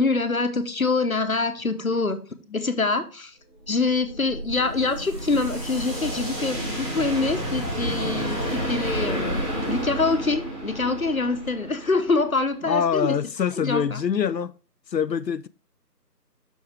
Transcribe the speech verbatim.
là-bas, Tokyo, Nara, Kyoto, et cetera. J'ai fait, il y a, y a un truc qui m'a, que j'ai fait, que j'ai beaucoup, beaucoup aimé, c'était, c'était les, euh, les karaokés, les karaokés et les hostels. On n'en parle pas assez, mais Ah, c'est ça, trop ça doit bien être ça. génial, hein. Ça doit être